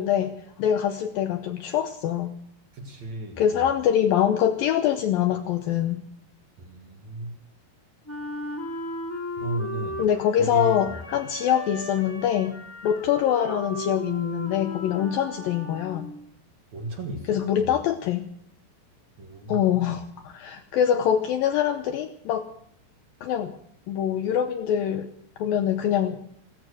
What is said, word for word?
근데 내가 갔을 때가 좀 추웠어. 그치. 그 사람들이 마음껏 뛰어들진 않았거든. 음, 그러면은 근데 거기 거기서 한 지역이 있었는데 로토루아라는 지역이 있는데 거기는 온천지대인 거야. 온천이 그래서 있어? 물이 따뜻해. 어. 음, 그래서 거기 있는 사람들이 막 그냥 뭐 유럽인들 보면은 그냥